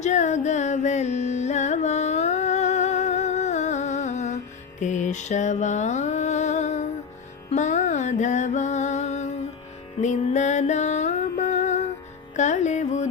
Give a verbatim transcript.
ಜಗವೆಲ್ಲವಾ ಕೇಶವ ಮಾಧವ ನಿನ್ನ ನಾಮ ಕಳೆವುದು